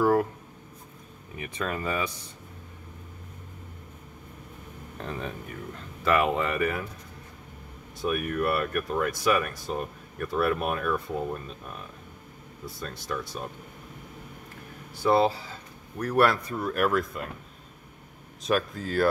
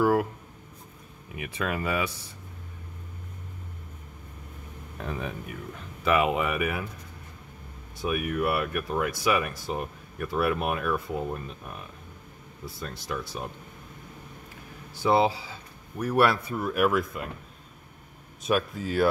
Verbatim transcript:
screw, and you turn this, and then you dial that in so you uh, get the right setting, so you get the right amount of airflow when uh, this thing starts up. So we went through everything. Check the uh,